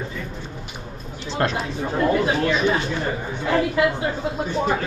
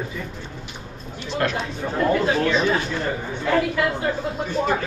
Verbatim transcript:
Special. All the bullshit is gonna. And he has their with the